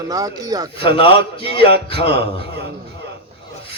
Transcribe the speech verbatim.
ਨਾ ਕੀ ਆਖਾਂ ਨਾ ਕੀ ਆਖਾਂ